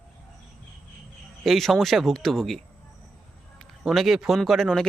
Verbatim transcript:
এই সমস্যায় ভুক্তভোগী। অনেকে ফোন করেন, অনেকে